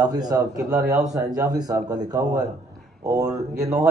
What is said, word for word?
जाफरी साहब किबला रियाज हुसैन जाफरी साहब का लिखा हुआ है और ये नौ